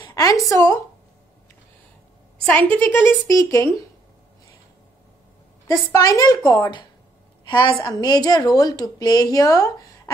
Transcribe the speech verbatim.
And so, scientifically speaking, the spinal cord has a major role to play here.